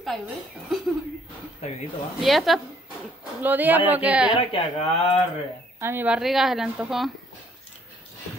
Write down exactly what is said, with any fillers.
Y esto lo dije porque a mi barriga se le antojó.